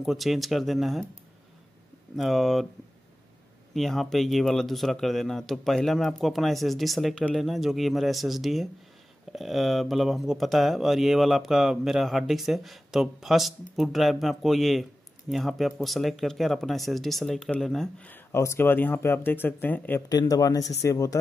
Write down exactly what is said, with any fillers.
को चेंज कर देना है और यहाँ पे ये वाला दूसरा कर देना है। तो पहला में आपको अपना एस एस डी सेलेक्ट कर लेना है, जो कि ये मेरा एस एस डी है, मतलब हमको पता है, और ये वाला आपका मेरा हार्ड डिस्क है। तो फर्स्ट बूट ड्राइव में आपको ये यहाँ पे आपको सेलेक्ट करके और अपना एस एस डी सेलेक्ट कर लेना है और उसके बाद यहाँ पे आप देख सकते हैं एफ टेन दबाने से सेव होता है।